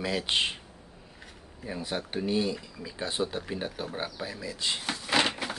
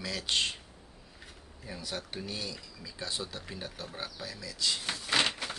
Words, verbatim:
mAh. Yang satu ni Mikaso tapi tidak tahu berapa mAh.